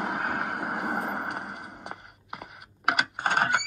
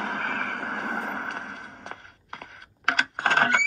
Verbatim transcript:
(no speech)